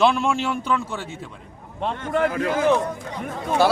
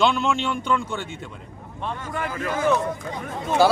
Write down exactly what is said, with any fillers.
জন্ম নিয়ন্ত্রণ করে দিতে পারে।